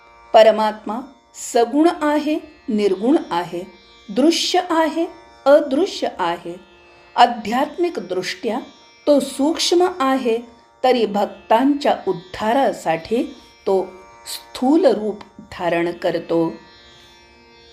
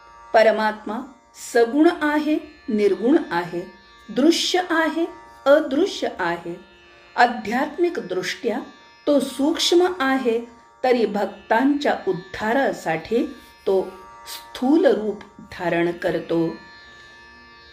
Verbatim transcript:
परमात्मा सगुण आहे, निर्गुण आहे, दृश्य आहे, अदृश्य आहे. आध्यात्मिक दृष्ट्या तो सूक्ष्म आहे, तरी भक्तांच्या उद्धारासाठी तो स्थूल रूप धारण करतो.